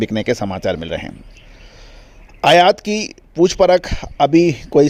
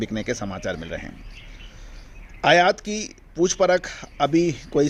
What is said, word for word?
बिकने के समाचार मिल रहे हैं। आयात की पूछ परख अभी कोई